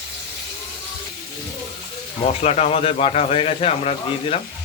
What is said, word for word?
মশলাটা আমাদের বাটা হয়ে গেছে, আমরা দিয়ে দিলাম।